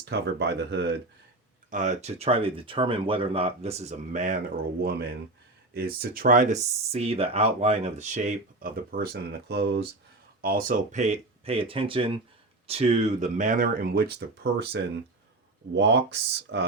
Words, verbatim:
covered by the hood, uh, to try to determine whether or not this is a man or a woman, is to try to see the outline of the shape of the person in the clothes. Also pay pay attention to the manner in which the person walks, uh,